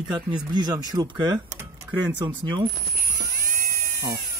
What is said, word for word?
Delikatnie zbliżam śrubkę, kręcąc nią. O.